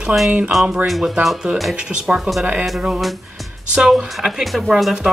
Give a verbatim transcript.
plain ombre without the extra sparkle that I added on. So I picked up where I left off.